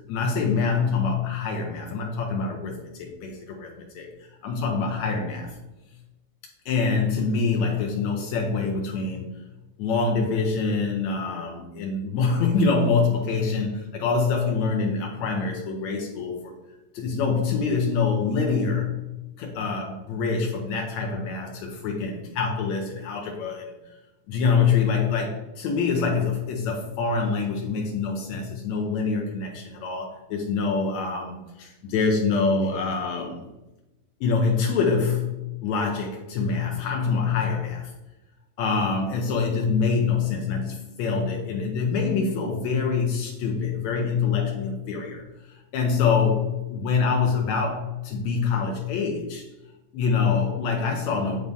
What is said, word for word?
When I say math, I'm talking about higher math. I'm not talking about arithmetic, basic arithmetic. I'm talking about higher math. And to me, like, there's no segue between long division, um, in you know multiplication, like all the stuff you learned in uh, primary school, grade school. For there's no to me, there's no linear uh, bridge from that type of math to freaking calculus and algebra and geometry. Like like to me, it's like it's a it's a foreign language. It makes no sense. There's no linear connection at all. There's no um, there's no um, you know intuitive logic to math. I'm talking about higher math. Um, and so it just made no sense, and I just failed it. And it, it made me feel very stupid, very intellectually inferior. And so when I was about to be college age, you know, like I saw no